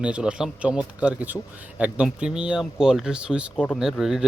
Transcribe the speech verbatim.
নিয়ে চলে আসলাম চমৎকার কিছু একদম প্রিমিয়াম কোয়ালিটির সুইস কটনের রেডি